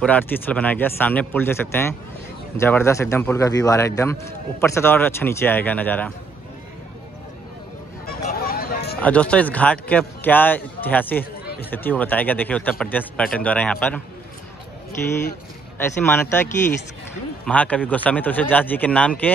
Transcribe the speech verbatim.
पूरा आरती स्थल बनाया गया। सामने पुल देख सकते हैं, ज़बरदस्त एकदम पुल का व्यू आ रहा है एकदम ऊपर से, तो और अच्छा नीचे आएगा नज़ारा। और दोस्तों इस घाट का क्या ऐतिहासिक स्थिति वो बताया गया। देखिए उत्तर प्रदेश पर्यटन द्वारा यहाँ पर कि ऐसी मान्यता है कि इस महाकवि गोस्वामी तुलसीदास जी के नाम के